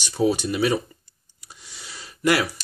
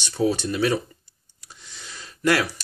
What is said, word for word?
support in the middle. Now,